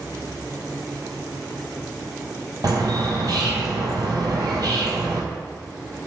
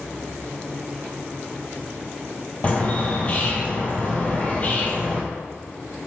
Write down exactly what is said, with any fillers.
(no speech)